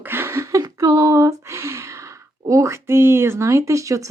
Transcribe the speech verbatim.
Клас! Ух ти! Знаєте, що це